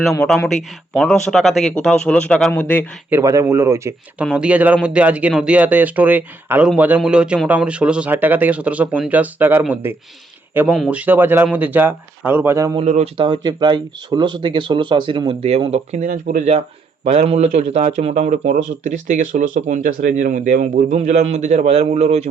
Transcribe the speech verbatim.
মোটামুটি পনেরোশো টাকা থেকে কোথাও ষোলোশো টাকার মধ্যে এর বাজার মূল্য রয়েছে। তো নদিয়া জেলার মধ্যে আজকে নদিয়াতে স্টোরে আলুর বাজার মূল্য হচ্ছে মোটামুটি ষোলোশো ষাট টাকা থেকে সতেরোশো পঞ্চাশ টাকার মধ্যে, এবং মুর্শিদাবাদ জেলার মধ্যে যা আলুর বাজার মূল্য রয়েছে তা হচ্ছে প্রায় ষোলোশো থেকে ষোলোশো আশির মধ্যে, এবং দক্ষিণ দিনাজপুরে যা বাজার মূল্য চলছে তা হচ্ছে মোটামুটি পনেরোশো তিরিশ থেকে ষোলোশো পঞ্চাশ রেঞ্জের মধ্যে, এবং বীরভূম জেলার মধ্যে যার বাজার মূল্য রয়েছে